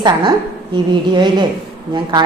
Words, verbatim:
ആണ് ഈ വീഡിയോയിൽ ഞാൻ